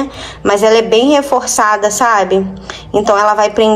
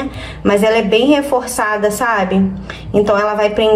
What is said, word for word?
mas ela é bem reforçada, sabe? Então ela vai prender